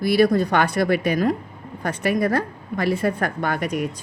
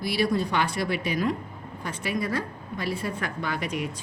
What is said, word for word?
Video కొంచెం ఫాస్ట్గా పెట్టాను, ఫస్ట్ టైం కదా, మళ్ళీసారి బాగా చేయొచ్చు.